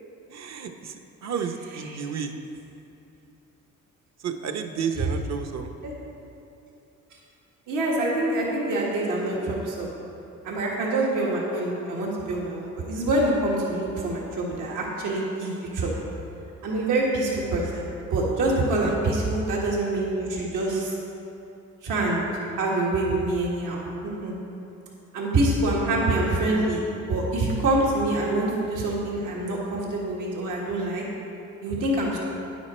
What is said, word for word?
How is it in a way? So are there days you're not troublesome? Yes, I think I think there are days I'm not troublesome. I mean, I can just be on my own. I want to be on my own. But it's when you come to look for my trouble that I actually give you trouble. I'm a very peaceful person, but just because I'm peaceful, that doesn't mean you should just try and have a way with me anyhow. Mm-mm. I'm peaceful, I'm happy, I'm friendly. But if you come to me and want to do something I'm not comfortable with or I don't like, you think I'm stupid.